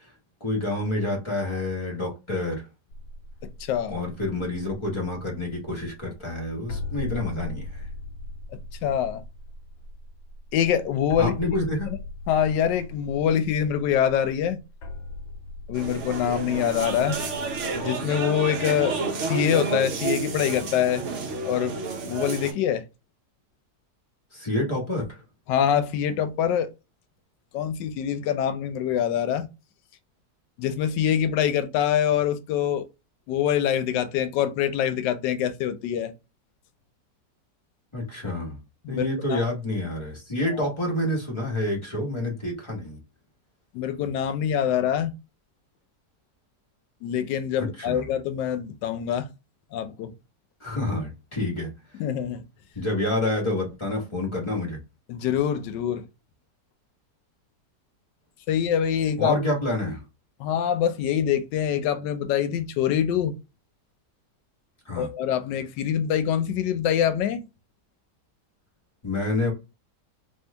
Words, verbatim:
कोई गांव में जाता है डॉक्टर अच्छा। और फिर मरीजों को जमा करने की कोशिश करता है, उसमें इतना मजा नहीं है। अच्छा, एक है वो वाली आपने कुछ देखा? सीरीज। हाँ यार, एक वो वाली सीरीज मेरे को याद आ रही है, अभी मेरे को नाम नहीं याद आ रहा है, जिसमें वो एक सीए होता है, सीए की पढ़ाई करता है, और वो वाली देखी है। CA topper? हाँ हाँ, सीए टॉपर। कौन सी सीरीज का नाम नहीं मेरे को याद आ रहा, जिसमें सीए की पढ़ाई करता है और उसको वो वाली लाइफ दिखाते हैं, कॉर्पोरेट लाइफ दिखाते हैं कैसे होती है। अच्छा, नहीं, मेरे ये को तो नाम याद नहीं आ रहा है। सीए हाँ, टॉपर मैंने सुना है, एक शो मैंने देखा नहीं। मेरे को नाम नहीं याद आ रहा, लेकिन जब अच्छा। आएगा तो मैं बताऊंगा आपको। हाँ ठीक है। जब याद आया तो बताना, फोन करना मुझे। जरूर जरूर। सही है भाई, एक और आप। क्या प्लान है? हाँ बस यही देखते हैं, एक आपने बताई थी छोरी टू, हाँ, और आपने एक सीरीज बताई, कौन सी सीरीज बताई आपने। मैंने